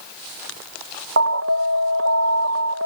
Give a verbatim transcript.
(no speech)